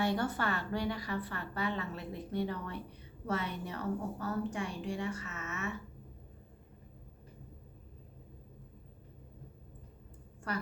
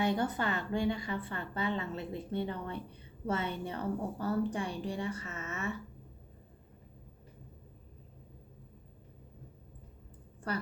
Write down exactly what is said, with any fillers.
ใครก็ฝากด้วยนะคะฝากบ้านหลังเล็กๆน้อยๆไว้ในอ้อมอกอ้อมใจด้วยนะคะ